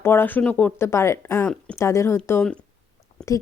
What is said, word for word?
পড়াশুনো করতে পারে তাদের হয়তো ঠিক